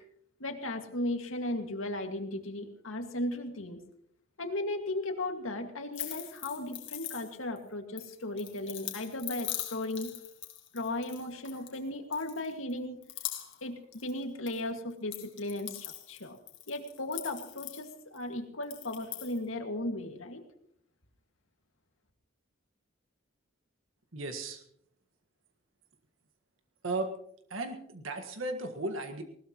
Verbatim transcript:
where transformation and dual identity are central themes. And when I think about that, I realize how different culture approaches storytelling, either by exploring raw emotion openly or by hiding it beneath layers of discipline and structure. Yet both approaches are equal powerful in their own way, right? Uh, and that's where the whole idea